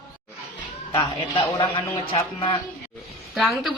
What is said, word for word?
Tah eta urang anu ngecapna. Terang tuh